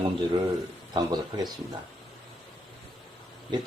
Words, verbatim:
문제를 다뤄보도록 하겠습니다.